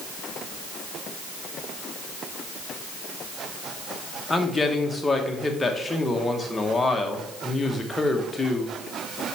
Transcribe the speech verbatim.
I'm getting so I can hit that shingle once in a while and use a curb too.